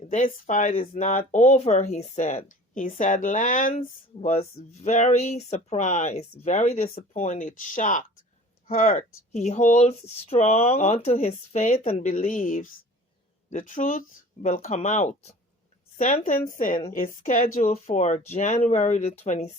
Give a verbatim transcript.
This fight is not over, he said. He said Lance was very surprised, very disappointed, shocked, hurt. He holds strong onto his faith and believes the truth will come out. Sentencing is scheduled for January the twenty-sixth.